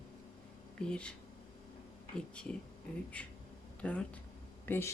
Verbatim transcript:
bir iki üç dört beş